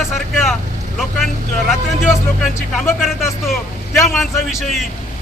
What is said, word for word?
सारख्या लोकां रात्रंदिवस लोकांची कामं करत असतो त्या माणसाविषयी